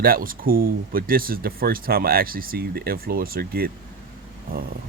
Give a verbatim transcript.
That was cool, but this is the first time I actually see the influencer get uh,